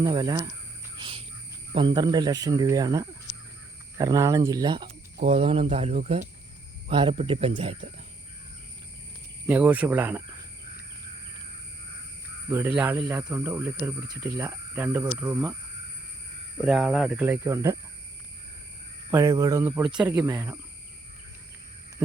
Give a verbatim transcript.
വില പന്ത്രണ്ട് ലക്ഷം രൂപയാണ്. എറണാകുളം ജില്ല, കോതമംഗലം താലൂക്ക്, വാരപ്പെട്ടി പഞ്ചായത്ത്. നെഗോഷ്യബിളാണ്. വീട്ടിൽ ആളില്ലാത്തതുകൊണ്ട് ഉള്ളിൽ കയറി പിടിച്ചിട്ടില്ല. രണ്ട് ബെഡ്റൂം, ഒരാളെ അടുക്കളയ്ക്കുണ്ട്. പഴയ വീടൊന്ന് പൊളിച്ചിറക്കി വേണം.